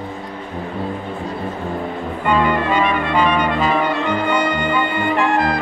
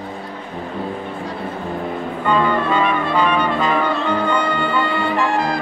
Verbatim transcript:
(no speech)